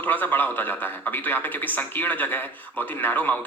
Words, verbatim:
थोड़ा सा बड़ा होता जाता है। अभी तो यहाँ पे क्योंकि संकीर्ण जगह है, बहुत ही नैरो माउथ